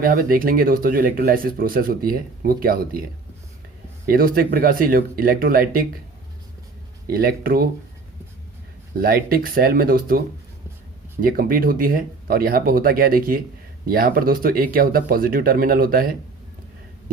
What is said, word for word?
यहाँ पे देख लेंगे दोस्तों जो इलेक्ट्रोलाइसिस प्रोसेस होती है वो क्या होती है। ये दोस्तों एक प्रकार से इलेक्ट्रोलाइटिक इलेक्ट्रोलाइटिक सेल में दोस्तों ये कंप्लीट होती है। और यहाँ पर होता क्या है, देखिए यहाँ पर दोस्तों एक क्या होता है, पॉजिटिव टर्मिनल होता है,